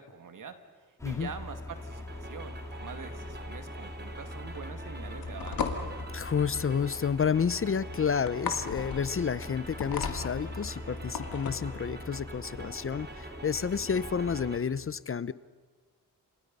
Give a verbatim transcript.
comunidad. Y ya más participación, más de decisiones conjuntas son buenas señales de avance. Justo, justo. Para mí sería claves eh, ver si la gente cambia sus hábitos y participa más en proyectos de conservación. Eh, ¿Sabes si hay formas de medir esos cambios?